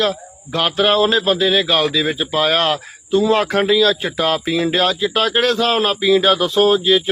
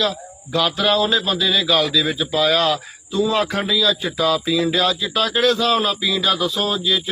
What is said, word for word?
ਗਾਤਰਾ ਉਹਨੇ ਬੰਦੇ ਨੇ ਗਲ ਦੇ ਵਿੱਚ ਪਾਇਆ। ਤੂੰ ਆਖਣ ਡਈ ਆ ਚਿੱਟਾ ਪੀਣ ਡਿਆ, ਚਿੱਟਾ ਕਿਹੜੇ ਹਿਸਾਬ ਨਾਲ ਪੀਣ ਡਿਆ ਦੱਸੋ। ਜੇ